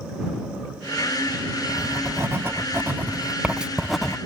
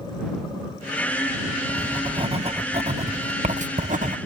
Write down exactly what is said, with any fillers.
(no speech)